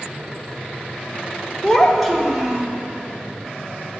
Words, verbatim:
Your turn.